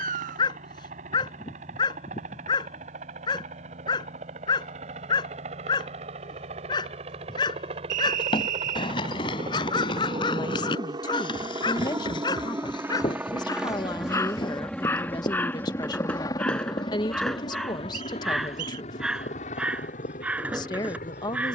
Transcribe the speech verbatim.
Like seaweed, too. You mentioned the papa. Mister Carlyle knew her with the resolute expression of love, and he took his course to tell her the truth. He stared with all his